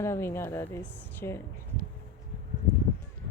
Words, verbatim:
Maraming araw this chair.